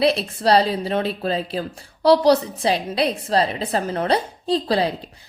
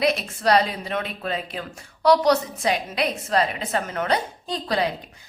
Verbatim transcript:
X value എന്തിനോട് equal ആയിരിക്കും? Opposite സൈഡിന്റെ X വാല്യൂയുടെ സമ്മിനോട് equal ആയിരിക്കും.